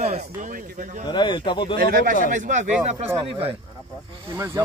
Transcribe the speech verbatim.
Pera aí, ele tá voltando. Ele vai baixar mais uma vez, na próxima ele vai.